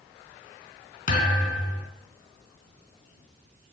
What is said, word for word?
(no speech)